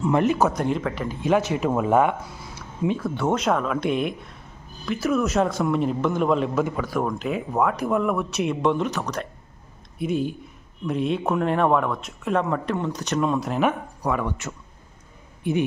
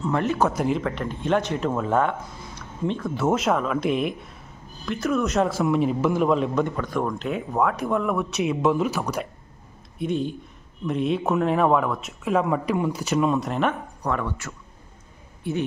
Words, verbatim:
మళ్ళీ కొత్త నీరు పెట్టండి. ఇలా చేయటం వల్ల మీకు దోషాలు అంటే పితృదోషాలకు సంబంధించిన ఇబ్బందుల వల్ల ఇబ్బంది పడుతూ ఉంటే వాటి వల్ల వచ్చే ఇబ్బందులు తగ్గుతాయి. ఇది మీరు ఏ కుండనైనా వాడవచ్చు, ఇలా మట్టి ముంత చిన్న ముంతనైనా వాడవచ్చు. ఇది